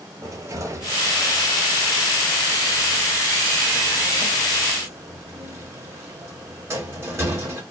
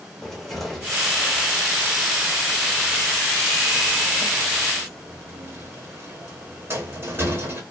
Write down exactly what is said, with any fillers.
(no speech)